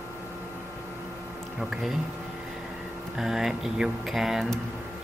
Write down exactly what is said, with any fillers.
Okay, uh, you can